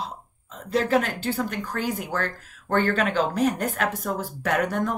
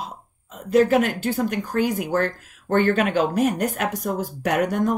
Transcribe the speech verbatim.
they're going to do something crazy where, where you're going to go, man, this episode was better than the